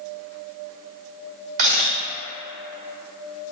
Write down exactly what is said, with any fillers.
(no speech)